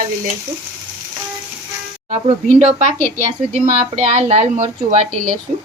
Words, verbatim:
આવી લેશું। આપણો ભીંડો પાકે ત્યાં સુધીમાં આપણે આ લાલ મરચું વાટી લેશું।